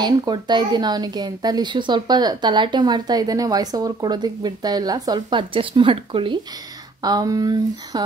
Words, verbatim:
ಏನು ಕೊಡ್ತಾ ಇದ್ದೀನಿ ಅವನಿಗೆ ಅಂತ. ಲಿಶು ಸ್ವಲ್ಪ ತಲಾಟೆ ಮಾಡ್ತಾ ಇದ್ದಾನೆ, ವಾಯ್ಸ್ ಓವರ್ ಕೊಡೋದಕ್ಕೆ ಬಿಡ್ತಾ ಇಲ್ಲ, ಸ್ವಲ್ಪ ಅಡ್ಜಸ್ಟ್ ಮಾಡ್ಕೊಳ್ಳಿ.